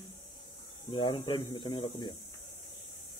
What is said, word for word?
Le dar un premio si me tenía la comida.